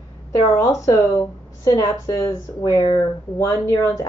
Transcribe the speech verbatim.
There are also synapses where one neuron's